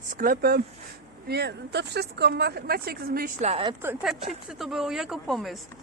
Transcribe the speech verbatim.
sklepem. Nie, to wszystko Maciek zmyśla. Te chipsy to był jego pomysł.